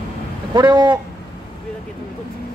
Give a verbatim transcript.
これを上だけ取ると